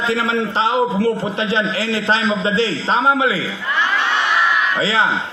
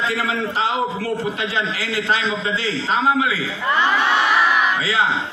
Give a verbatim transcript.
Dati naman ng tao pumupunta dyan any time of the day. Tama, mali? Ayan.